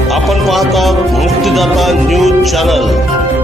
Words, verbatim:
आपण पाहता मुक्तिदाता न्यूज चॅनल।